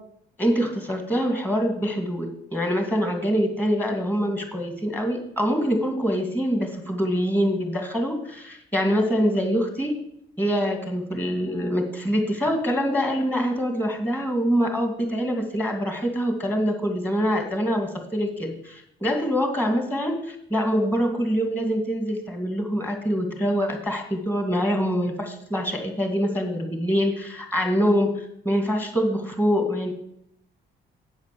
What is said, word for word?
انت اختصرتيها من حوار بحدود. يعني مثلا على الجانب التاني بقى، لو هم مش كويسين قوي او ممكن يكونوا كويسين بس فضوليين بيتدخلوا، يعني مثلا زي اختي، هي كانوا في ال- في الاتفاق والكلام ده، قالوا انها هتقعد لوحدها وهم اه في بيت عيله بس لا براحتها والكلام ده كله، زي ما انا زي ما انا وصفت لك كده. جت الواقع مثلا، لا مجبره كل يوم لازم تنزل تعمل لهم اكل وتروق تحت وتقعد معاهم، وما ينفعش تطلع شقتها دي مثلا غير بالليل على النوم، ما ينفعش تطبخ فوق، ما